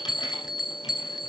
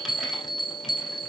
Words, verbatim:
(no speech)